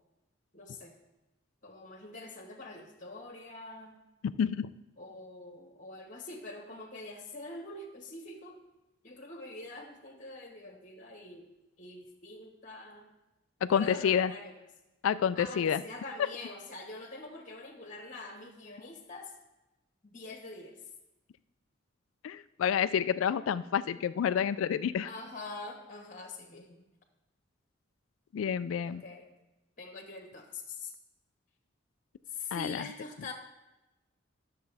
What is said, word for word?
no sé, como más interesante para la historia o, o algo así, pero como que de hacer algo en específico, yo creo que mi vida es bastante divertida y, y distinta, fuera de lo Acontecida, ordinario, pues. acontecida. Acontecida también, o sea, yo no tengo por qué manipular nada. Mis guionistas, diez de diez. Van a decir que trabajo tan fácil, que mujer tan entretenida. Ajá, ajá, sí mismo. Bien, Ok, bien. vengo yo entonces. Si esto Adelante. está